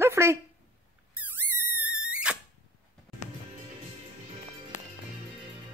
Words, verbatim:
طفلي.